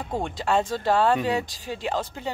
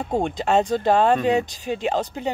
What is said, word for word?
Gut, also da mhm. wird für die Ausbilder